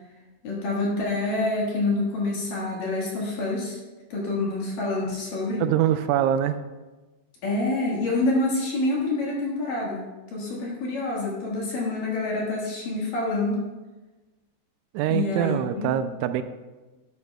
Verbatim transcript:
Eu tava até querendo começar The Last of Us, que tá todo mundo falando sobre. Todo mundo fala, né? É, e eu ainda não assisti nem a primeira temporada. Tô super curiosa. Toda semana a galera tá assistindo e falando. É, E então, aí, tá, tá bem.